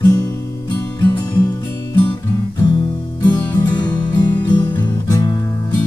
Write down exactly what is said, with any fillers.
(no speech)